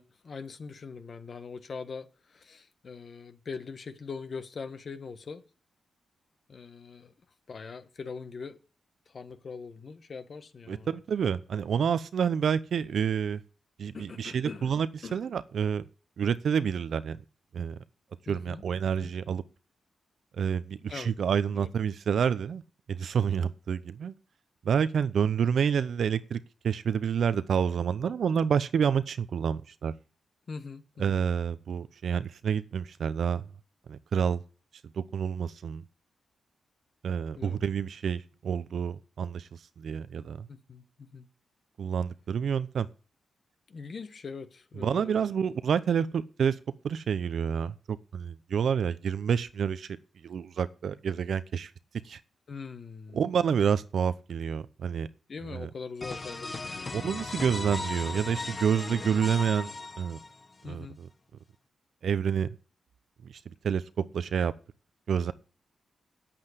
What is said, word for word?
Aynısını düşündüm ben de. Hani o çağda, eee, belli bir şekilde onu gösterme şeyin olsa, eee, bayağı firavun gibi tanrı kral olduğunu şey yaparsın yani E, tabii, orada. tabii. Hani, onu aslında, hani, belki, eee, bir bir bir şeyde kullanabilseler, a eee, üretebilirler yani. Eee, Hı atıyorum, yani, hı. o enerjiyi alıp, eee, bir Evet, ışığı evet. aydınlatabilselerdi Edison'un yaptığı gibi, belki, hani, döndürmeyle de elektrik keşfedebilirlerdi ta o zamanlar ama onlar başka bir amaç için kullanmışlar. Hı hı. Hı hı. Eee, bu şey, yani, üstüne gitmemişler daha, hani, kral, işte, dokunulmasın, eee, Evet. uhrevi bir şey olduğu anlaşılsın diye ya da Hı hı. Hı hı. kullandıkları bir yöntem. İlginç bir şey, evet. Bana Eee, biraz bu uzay teleko teleskopları şey geliyor ya, çok, hani, diyorlar ya yirmi beş milyar ışık yılı uzakta gezegen keşfettik. hımm. O bana biraz tuhaf geliyor. Hani, Değil mi? O eee, kadar uzağa kardeşim. onu nasıl gözlemliyor ya da, işte, gözle görülemeyen, ııı, Hı hı. ııı, evreni, işte, bir teleskopla şey yaptık, gözlemledik.